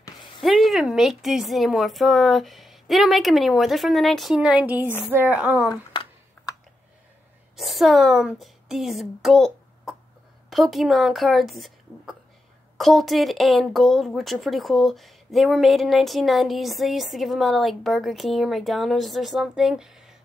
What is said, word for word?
They don't even make these anymore. For they don't make them anymore. They're from the nineteen nineties. They're um some these gold Pokemon cards, Colted and Gold, which are pretty cool. They were made in nineteen nineties. They used to give them out at like Burger King or McDonald's or something.